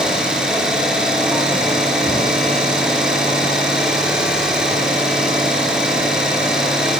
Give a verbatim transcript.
(no speech)